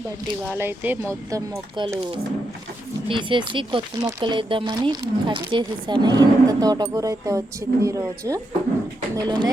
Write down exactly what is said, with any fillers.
But ఇవాళ అయితే మొత్తం మొక్కలు తీసేసి కొత్త మొక్కలు వేద్దామని కట్ చేసేసాను. ఇంత తోటకూర అయితే వచ్చింది ఈరోజు. అందులోనే